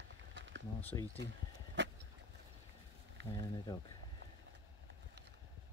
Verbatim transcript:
Moss eating and a dog.